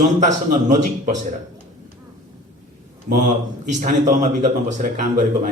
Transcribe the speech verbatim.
जनतासँग नजिक बसेर म स्थानीय तहमा विगतमा बसेर काम गरेको